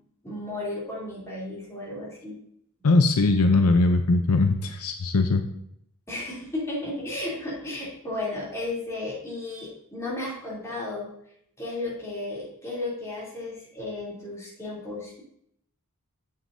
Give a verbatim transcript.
morir por mi país o algo así. Ah, sí, yo no lo haría definitivamente. Sí, sí, sí. Bueno, este, y no me has contado qué es lo que, qué es lo que haces en tus tiempos.